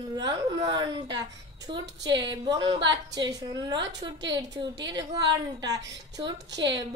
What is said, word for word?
এবং মনটা ছুটছে এবং বাজছে শূন্য ছুটির ছুটির ঘন্টা ছুটছে